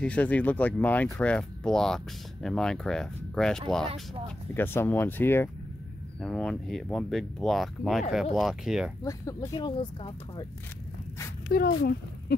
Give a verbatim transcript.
He says they look like Minecraft blocks in Minecraft, grass blocks. blocks. You got some ones here, and one here, one big block, yeah, Minecraft look, block here. Look, look at all those golf carts. Look at all of them.